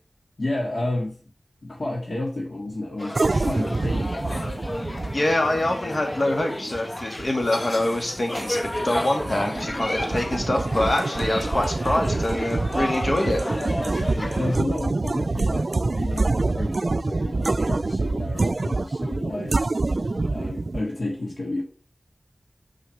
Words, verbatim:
Yeah, um, quite a chaotic one, wasn't it? Yeah, I often had low hopes uh, for Imola, and I always think it's a bit dull one hand because you can't overtake and stuff, but actually I was quite surprised and uh, really enjoyed it. Um, overtaking is going to be